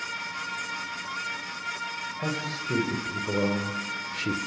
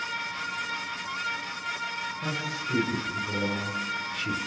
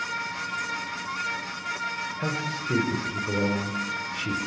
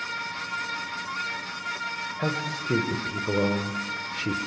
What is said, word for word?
That's stupid, people. She's